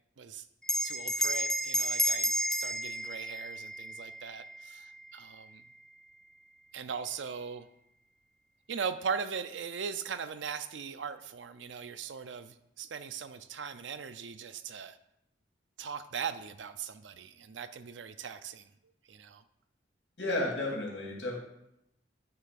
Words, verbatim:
was too old for it. You know, like I started getting gray hairs and things like that. Um, and also, you know, part of it, it is kind of a nasty art form. You know, you're sort of spending so much time and energy just to talk badly about somebody, and that can be very taxing, you know? Yeah, definitely. Def-